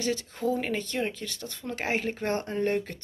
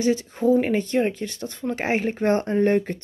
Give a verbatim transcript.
Er zit groen in het jurkje, dus dat vond ik eigenlijk wel een leuke